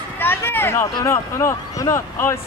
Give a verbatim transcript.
Turn up, turn up, turn up, turn up. Oh,